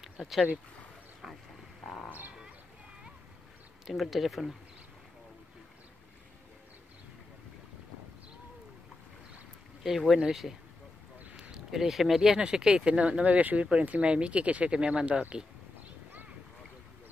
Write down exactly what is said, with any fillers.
अच्छा भी tinggal telepon. Es bueno ese. Yo le dije, Marías no sé qué, dice, no, no me voy a subir por encima de mí, que, que es el que me ha mandado aquí.